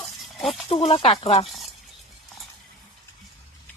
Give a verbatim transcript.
কতগুলা কাঁকড়া।